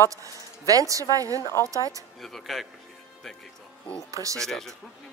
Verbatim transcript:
Wat wensen wij hun altijd? Heel veel kijkplezier, denk ik toch? Mm, precies dat.